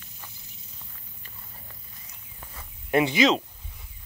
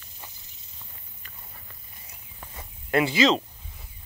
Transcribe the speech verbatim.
And you